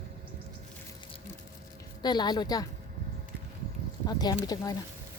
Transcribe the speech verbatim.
ได้หลายโลจ้ะเอาแถมไปจักหน่อยนะ